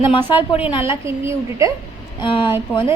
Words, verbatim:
இந்த மசால் பொடியை நல்லா கிண்டி விட்டுட்டு இப்போ வந்து